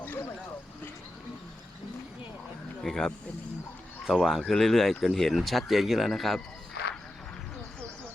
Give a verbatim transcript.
นี่ครับสว่างขึ้นเรื่อยๆจนเห็นชัดเจนขึ้นแล้วนะครับ